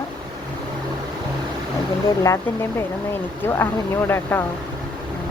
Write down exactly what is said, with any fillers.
ഇതിൻ്റെ എല്ലാത്തിൻ്റെയും പേരൊന്നും എനിക്ക് അറിഞ്ഞുകൂടാ കേട്ടോ.